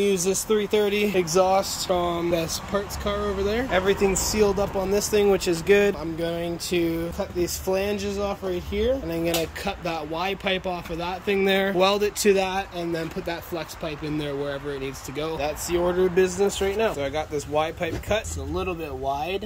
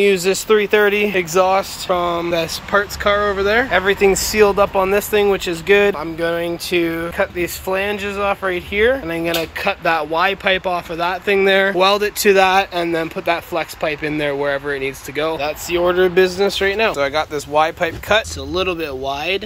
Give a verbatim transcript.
Use this three thirty exhaust from this parts car over there. Everything's sealed up on this thing, which is good. I'm going to cut these flanges off right here, and I'm gonna cut that Y pipe off of that thing there, weld it to that, and then put that flex pipe in there wherever it needs to go. That's the order of business right now. So I got this Y pipe cut. It's a little bit wide.